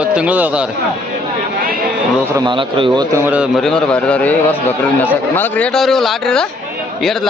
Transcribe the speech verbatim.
ಇವತ್ತು ತಿಂಗಳು ಅದಾವ ರೀ ದೋಸ್ರ ಮಾಲಕರು ಇವತ್ತು ತಿಂಗಳು ಮರಿ ಮರಿ ಬಾರಿದಾವ ರೀ ವರ್ಷ ಬಕ್ರಿ ನೆಸಾಕ ಮಾಲಕ್ರು ಏಟ್ ಅವ್ರಿ ಲಾಟ್ರಿ ಅದ ಏಟ್